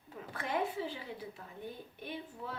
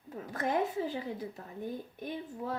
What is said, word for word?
Bon, bref, j'arrête de parler et voilà.